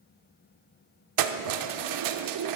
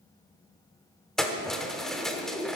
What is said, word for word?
(no speech)